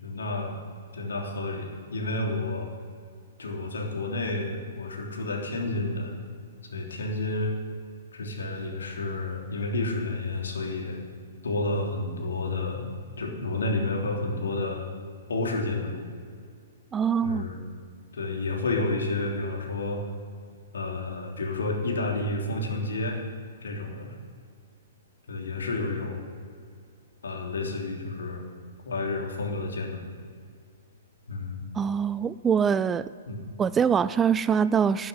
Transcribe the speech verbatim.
那对，那合理。因为我就是我在国内，我是住在天津的，所以天津之前也是因为历史原因，所以多了很多的，就比如那里面会有很多的欧式建筑，就哦，是对，也会有一些，比如说呃，比如说意大利风情街这种的，对，也是有这种呃，类似于就是国外这种风格的建筑。嗯哦，我嗯。我在网上刷到说。